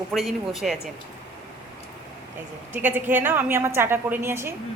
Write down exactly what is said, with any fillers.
উপরে যিনি বসে আছেন এই যে। ঠিক আছে, খেয়ে নাও, আমি আমার চাটা করে নিয়ে আসি।